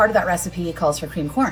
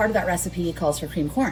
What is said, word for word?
Part of that recipe calls for cream corn.